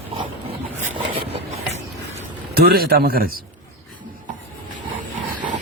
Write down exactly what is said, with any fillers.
Turret tama karas.